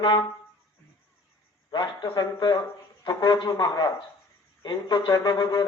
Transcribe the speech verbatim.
राष्ट्रसंत तुकोजी महाराज इनके चरणों में